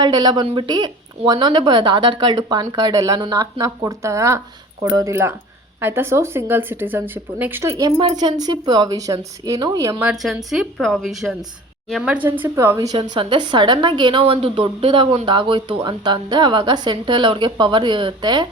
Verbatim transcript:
Card ಎಲ್ಲ ಬಂದ್ಬಿಟ್ಟು ಒಂದೊಂದೇ ಬರೋದು, ಆಧಾರ್ ಕಾರ್ಡು ಪಾನ್ ಕಾರ್ಡ್ ಎಲ್ಲನೂ ನಾಲ್ಕು ನಾಲ್ಕು ಕೊಡ್ತಾರಾ? ಕೊಡೋದಿಲ್ಲ ಆಯಿತಾ. So single ಸಿಟಿಸನ್ಶಿಪ್ಪು. Next emergency provisions. ಏನು ಎಮರ್ಜೆನ್ಸಿ ಪ್ರಾವಿಷನ್ಸ್? ಎಮರ್ಜೆನ್ಸಿ ಪ್ರಾವಿಷನ್ಸ್ ಅಂದರೆ ಸಡನ್ನಾಗಿ ಏನೋ ಒಂದು ದೊಡ್ಡದಾಗಿ ಒಂದು ಆಗೋಯ್ತು ಅಂತ ಅಂದರೆ ಅವಾಗ ಸೆಂಟ್ರಲ್ ಅವ್ರಿಗೆ ಪವರ್ ಇರುತ್ತೆ,